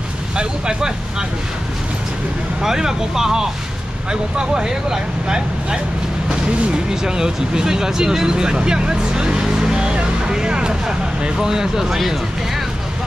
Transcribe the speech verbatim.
来五百块，哎，好，你买五百哈，来五百块，黑过来，来来。冰鱼一箱有几片？应该是二十片吧。那词语什么？美凤应该是二十片了。